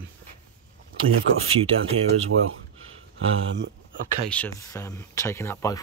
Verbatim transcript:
And you've got a few down here as well. Um, a case of um, taking out both